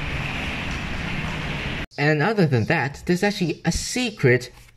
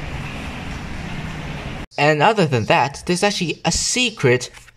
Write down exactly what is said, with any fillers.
And other than that, there's actually a secret